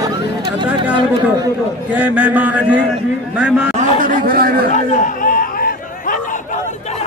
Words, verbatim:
पता काल को तो के मेहमान जी मेहमान